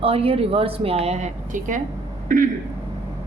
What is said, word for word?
और ये रिवर्स में आया है, ठीक है।